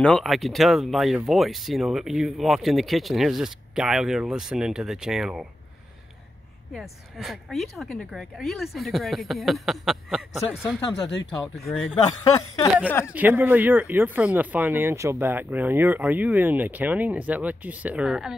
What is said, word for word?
No, I could tell by your voice. You know, you walked in the kitchen, here's this guy over here listening to the channel. Yes. I was like, are you talking to Greg? Are you listening to Greg again? So, sometimes I do talk to Greg. Kimberly, you're you're from the financial background. You're are you in accounting? Is that what you said? Or uh, I mean